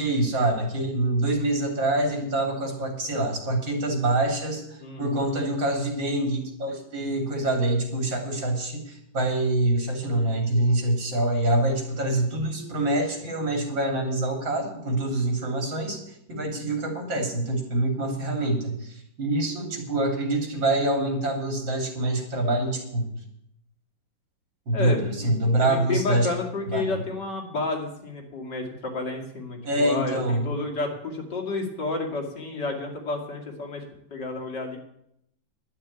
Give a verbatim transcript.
sabe? Que dois meses atrás ele estava com as plaquetas, sei lá, as plaquetas baixas por Hum. conta de um caso de dengue que pode ter coisado aí, tipo, o chat, o chat vai, o chat não, né? A inteligência artificial, a I A vai, tipo, trazer tudo isso pro médico e o médico vai analisar o caso com todas as informações e vai decidir o que acontece. Então, tipo, é meio que uma ferramenta. E isso, tipo, eu acredito que vai aumentar a velocidade que o médico trabalha em, tipo, o dobro, É, assim, dobrar a é bem velocidade que bacana porque já tem uma base, assim, né, pro médico trabalhar em cima. Tipo, É, ah, já tem então, todo, já puxa todo o histórico, assim, já adianta bastante, é só o médico pegar, dar uma olhada ali